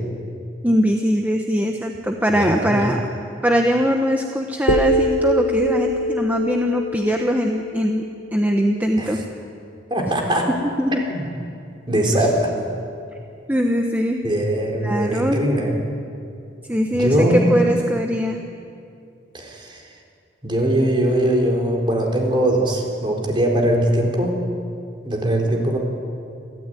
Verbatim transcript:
Invisible, sí, exacto. Para, para, para ya uno no escuchar así todo lo que dice la gente, sino más bien uno pillarlos en, en, en el intento. De Sara. Sí, sí, sí. Bien, bien, Claro. gringa. Sí, sí, ¿usted qué Yo, poder escogería? yo, yo, yo, yo, yo. Bueno, tengo dos. Me gustaría parar el tiempo, detener el tiempo.